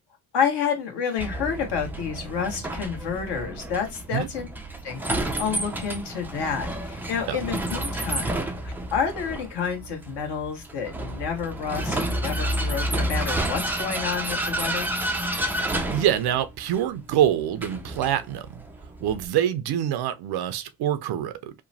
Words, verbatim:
I hadn't really heard about these rust converters. That's Mhm. that's interesting. I'll look into that. Now, Yep. in the meantime, are there any kinds of metals that never rust, never corrode, no matter what's going on with the weather? Yeah, now pure gold and platinum, well, they do not rust or corrode.